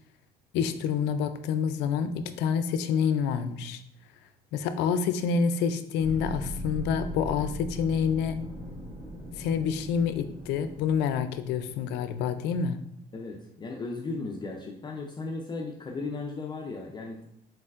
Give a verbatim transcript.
İş durumuna baktığımız zaman iki tane seçeneğin varmış. Mesela A seçeneğini seçtiğinde aslında bu A seçeneğine seni bir şey mi itti? Bunu merak ediyorsun galiba, değil mi? Evet. Yani özgür müyüz gerçekten? Yoksa hani mesela bir kader inancı da var ya. Yani